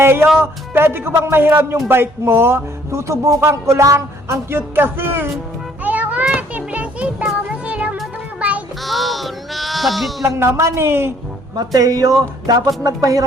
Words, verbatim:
Leo, pwede ko bang mahiram yung bike mo? Susubukan ko lang. Ang cute kasi. Ayoko nga, Ate Francis. Baka masira mo tong bike ko. Oh, no! Saglit lang naman eh. Mateo, dapat magpahiram